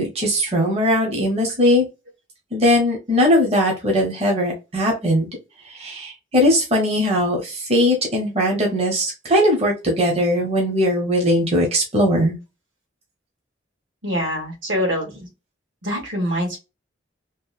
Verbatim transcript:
just roam around aimlessly, then none of that would have ever happened. It is funny how fate and randomness kind of work together when we are willing to explore. Yeah, totally. That reminds